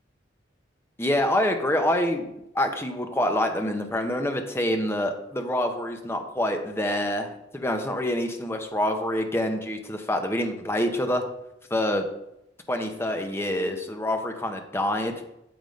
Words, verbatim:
Yeah, I agree. I actually would quite like them in the Prem. They're another team that the rivalry's not quite there. To be honest, it's not really an East and West rivalry again due to the fact that we didn't play each other for twenty, thirty years. So the rivalry kind of died.